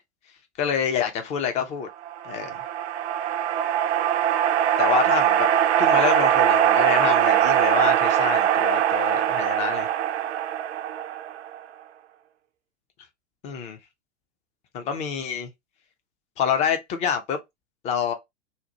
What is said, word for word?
ก็เลยอยากจะพูดอะไรก็พูด เออ แต่ว่าถ้าผมแบบเพิ่งมาเริ่มลงทุนอะ ผมจะแนะนำอย่างยิ่งเลยว่า Tesla เนี่ยตัว ตัวหายนะเลย อืม มันก็มี พอเราได้ทุกอย่างปุ๊บ เรา